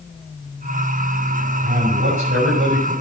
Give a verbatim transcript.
And what's everybody